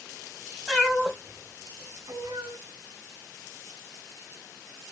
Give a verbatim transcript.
(no speech)